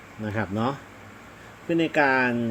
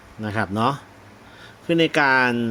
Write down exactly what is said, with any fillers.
นะครับเนาะคือในการ